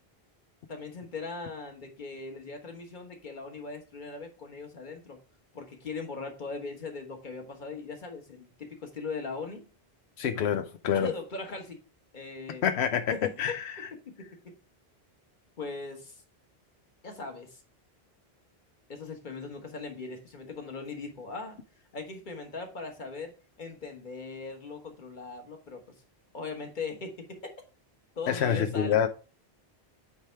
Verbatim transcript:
También se enteran de que les llega transmisión de que la ONI va a destruir a nave con ellos adentro, porque quieren borrar toda evidencia de lo que había pasado. Y ya sabes, el típico estilo de la ONI. Sí, claro, claro. Doctora Halsey. Eh, pues, ya sabes, esos experimentos nunca salen bien, especialmente cuando la ONI dijo, ah, hay que experimentar para saber entenderlo, controlarlo, pero pues, obviamente, todo Esa no sale. necesidad.